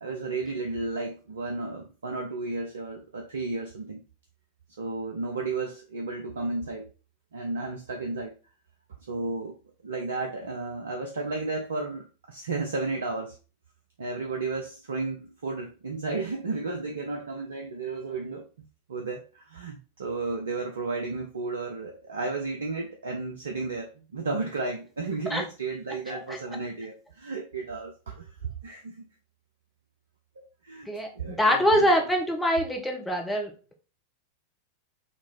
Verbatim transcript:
I was really little, like one or one or two years or, or three years something. So nobody was able to come inside, and I'm stuck inside. So like that, uh, I was stuck like that for seven eight hours. Everybody was throwing food inside because they cannot come inside. There was a window over there, so they were providing me food, or I was eating it and sitting there without crying. I stayed like that for seven eight years, eight hours. Okay, Yeah, that was happened to my little brother.